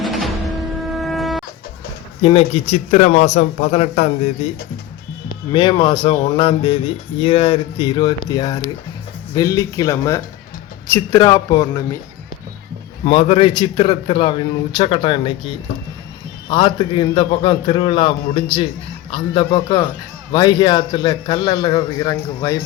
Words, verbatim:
இன்னைக்கு சித்திரை மாதம் பதினெட்டாம் தேதி மே மாதம் ஒன்றாம் தேதி ஈராயிரத்தி இருபத்தி ஆறு வெள்ளிக்கிழமை சித்ரா பௌர்ணமி. மதுரை சித்திரை திருவிழாவின் உச்சக்கட்டம் இன்னைக்கு. ஆற்றுக்கு இந்த பக்கம் திருவிழா முடிஞ்சு அந்த பக்கம் வைகை ஆற்றுல கல்லழகர் இறங்கு வை